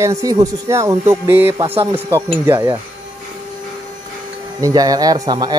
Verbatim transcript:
Tensi khususnya untuk dipasang di stok Ninja ya. Ninja R R sama